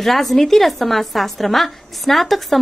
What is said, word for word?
राजनीति र समाजशास्त्रमा स्नातक